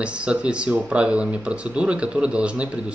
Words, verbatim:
в соответствии с его правилами процедуры, которые должны предусмотреть